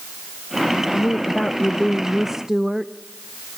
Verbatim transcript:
Tell me about you being Miss Stewart.